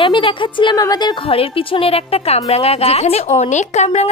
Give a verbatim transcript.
আমি দেখাচ্ছিলাম আমাদের ঘরের পিছনের একটা কামরাঙা গাছ, যেখানে অনেক কামরাঙা